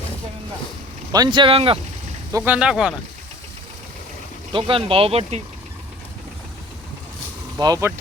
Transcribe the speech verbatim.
पंचगंगा दुकान दाखवा ना दुकान भावपट्टी भावपट्टी